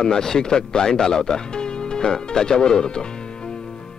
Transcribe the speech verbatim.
नाशिकचा क्लायंट आला होता. हा, त्याच्याबरोबर होतो.